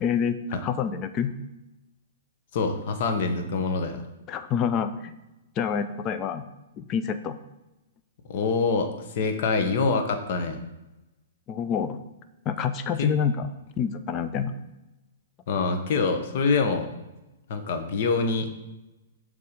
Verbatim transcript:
えー、で、挟んで抜く。 そう、挟んで抜くものだよ。じゃあ、えっと答えは、ピンセット。おお、正解。ようわかったね。おお、カチカチでなんか金属かなみたいな。うん、けど、それでも、なんか美容に